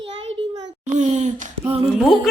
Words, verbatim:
આઈડીમાં